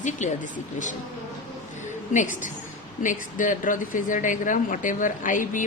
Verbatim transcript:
Clear this equation. Next, next the draw the phasor diagram. Whatever I B